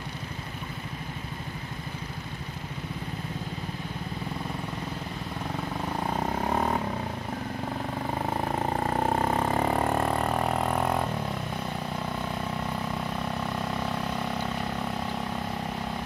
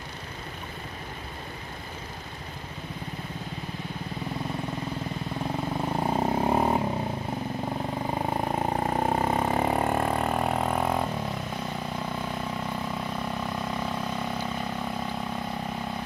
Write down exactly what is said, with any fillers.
(no speech)